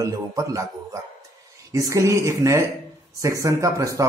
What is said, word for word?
लोगों पर लागू होगा। इसके लिए एक नए सेक्शन का प्रस्ताव